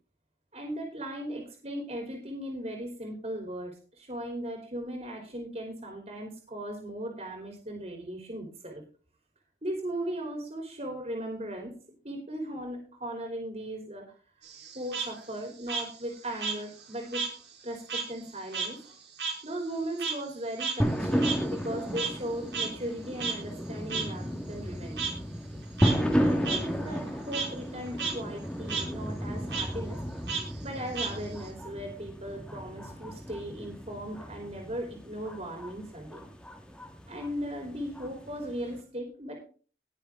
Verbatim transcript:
And that line explained everything in very simple words, showing that human action can sometimes cause more damage than radiation itself. This movie also showed remembrance, people hon- honoring these uh, who suffered not with anger but with respect and silence. Those moments was very touching because they showed maturity and understanding rather than revenge. And later that hope returned quietly, not as happiness, but as awareness, where people promised to stay informed and never ignore warnings again. And uh, the hope was realistic, but